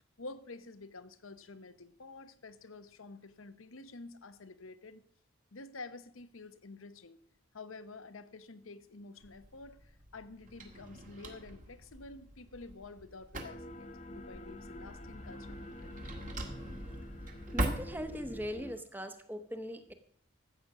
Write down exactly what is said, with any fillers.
Workplaces becomes cultural melting pots, festivals from different religions are celebrated. This diversity feels enriching. However, adaptation takes emotional effort, identity becomes layered and flexible, people evolve without realizing it. Mumbai leaves a lasting cultural imprint. Mental health is rarely discussed openly